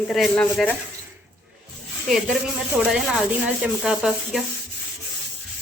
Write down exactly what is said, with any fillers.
ਕਰੇਲਾ ਵਗੈਰਾ। ਤੇ ਇੱਧਰ ਵੀ ਮੈਂ ਥੋੜਾ ਜਿਹਾ ਨਾਲ ਦੀ ਨਾਲ ਚਮਕਾਤਾ ਸੀਗਾ।